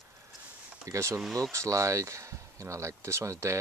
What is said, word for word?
because it looks like, you know, like this one's dead.